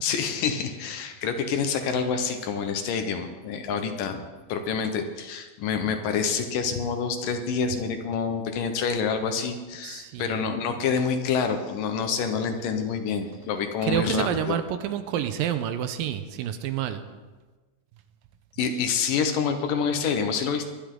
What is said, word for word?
Sí, creo que quieren sacar algo así como el Stadium, eh, ahorita propiamente. Me, me parece que hace como dos, tres días miré como un pequeño trailer, algo así, pero Sí. no, no quedé muy claro, no, no sé, no lo entendí muy bien, lo vi como muy Creo que se va a llamar rápido. Pokémon Coliseum, algo así, si no estoy mal. Y, y sí es como el Pokémon Stadium, ¿o sí lo viste?